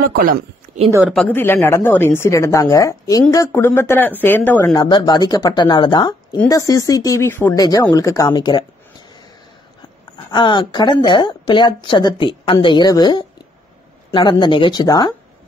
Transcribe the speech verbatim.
குளம் இந்த ஒரு பகுதியில நடந்த ஒரு இன்சிடென்ட் தாங்க. எங்க குடும்பத்துல சேர்ந்த ஒரு நபர் பாதிக்கப்பட்டனாலதான் இந்த சிசிடிவி ஃபுட்டேஜ உங்களுக்கு காமிக்கிறேன். கடந்த பிள்ளையார் சதுர்த்தி அந்த இரவு நடந்த நிகழ்ச்சி தான்.